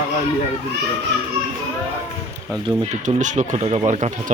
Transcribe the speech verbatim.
আর জমিটি চল্লিশ লক্ষ টাকা পার কাঠা।